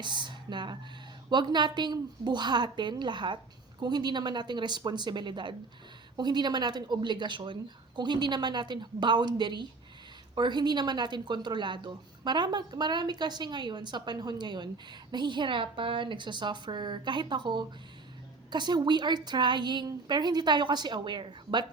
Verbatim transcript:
na wag nating buhatin lahat kung hindi naman nating responsibilidad, kung hindi naman natin obligasyon, kung hindi naman natin boundary, or hindi naman natin kontrolado. Marami, marami kasi ngayon, sa panahon ngayon, nahihirapan, nagsasuffer, kahit ako, kasi we are trying, pero hindi tayo kasi aware. But